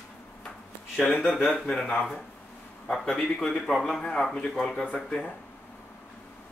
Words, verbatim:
शैलेंद्र गर्ग मेरा नाम है। आप कभी भी कोई भी प्रॉब्लम है आप मुझे कॉल कर सकते हैं।